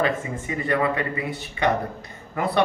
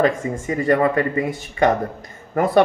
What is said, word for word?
tórax em si ele já é uma pele bem esticada. Não só